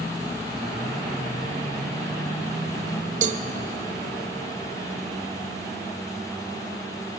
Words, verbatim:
(no speech)